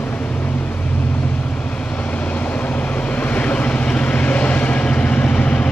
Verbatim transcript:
(no speech)